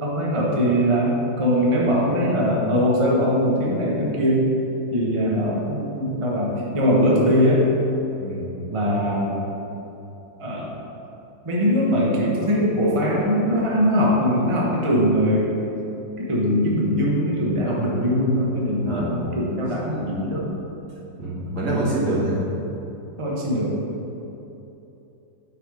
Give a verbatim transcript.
Không phối hợp thì là còn nếu mà ông thấy là ở hồ sơ của ông còn thiếu này thiếu kia thì à, nó cho vào. Nhưng mà bữa tôi đi á là ờ, mấy đứa mà kiểu tôi thấy cái profile nó nó, nó học nó học cái trường rồi, cái trường dưới Bình Dương, cái trường đại học Bình Dương, rồi cái trường Hả? trường cao đẳng gì đó. Ừ. Mà nó còn xin được hả? Thôi xin được.